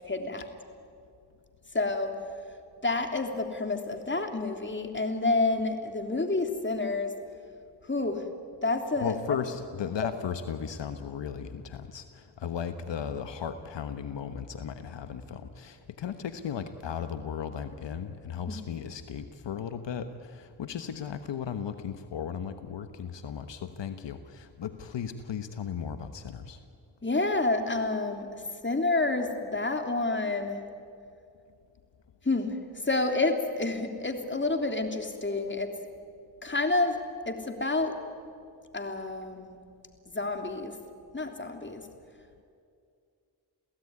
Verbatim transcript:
kidnapped. So that is the premise of that movie. And then the movie Sinners, whew, that's a... Well, first, th that first movie sounds really intense. I like the, the heart-pounding moments I might have in film. It kind of takes me like out of the world I'm in and helps me escape for a little bit, which is exactly what I'm looking for when I'm like working so much, so thank you. But please, please tell me more about Sinners. Yeah, um, Sinners, that one, hmm. So it's, it's a little bit interesting. It's kind of, it's about um, zombies, not zombies,